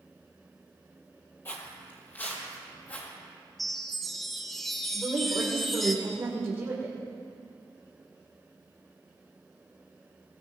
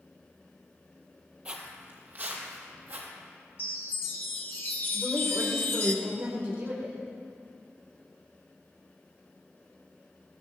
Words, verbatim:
Believe or disbelieve has nothing to do with it.